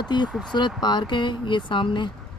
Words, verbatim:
बहुत ही खूबसूरत पार्क है ये सामने।